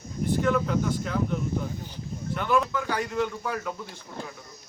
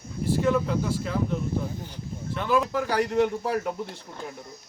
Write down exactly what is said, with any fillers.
ఇసుకలో పెద్ద స్కామ్ జరుగుతుంది. చంద్రబాబు ఐదు వేల రూపాయలు డబ్బు తీసుకుంటారు.